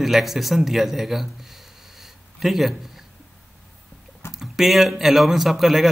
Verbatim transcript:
Relaxation दिया जाएगा। ठीक है, पे अलाउंस आपका लगेगा